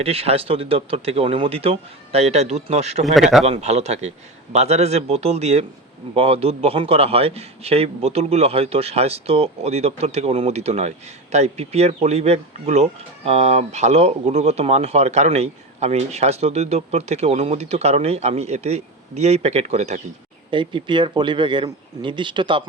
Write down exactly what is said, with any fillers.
এটি স্বাস্থ্য অধিদপ্তর থেকে অনুমোদিত, তাই এটা দুধ নষ্ট হয় না এবং ভালো থাকে। বাজারে যে বোতল দিয়ে দুধ বহন করা হয় সেই বোতলগুলো হয়তো স্বাস্থ্য অধিদপ্তর থেকে অনুমোদিত নয়, তাই পিপিএর পলিব্যাগগুলো ভালো গুণগত মান হওয়ার কারণেই আমি স্বাস্থ্য অধিদপ্তর থেকে অনুমোদিত কারণেই আমি এতে দিয়েই প্যাকেট করে থাকি। এই পিপিআর পলিব্যাগের নির্দিষ্ট তাপ